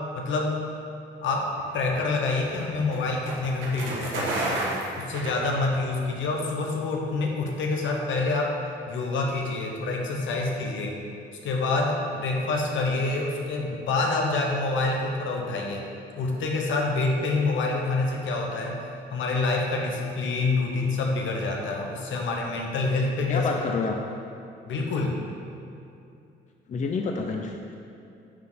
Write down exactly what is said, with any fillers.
मतलब आप ट्रैकर लगाइए कि अपने मोबाइल कितने घंटे यूज कर रहे हैं, उससे ज़्यादा मत यूज़ कीजिए। और सुबह सुबह उठने उठते के साथ पहले आप योगा कीजिए, थोड़ा एक्सरसाइज कीजिए, उसके बाद ब्रेकफास्ट करिए, उसके बाद आप जाके मोबाइल को थोड़ा उठाइए। उठते के साथ बेड पे ही मोबाइल उठाने से क्या होता है, हमारे लाइफ का डिसिप्लिन रूटीन सब बिगड़ जाता है, उससे हमारे मेंटल हेल्थ पे भी क्या बात कर रहे हो आप? बिल्कुल। मुझे नहीं पता था।